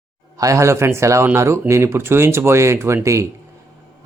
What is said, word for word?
Hi hello friends, ఎలా ఉన్నారు? నేను ఇప్పుడు చూపించబోయేటువంటి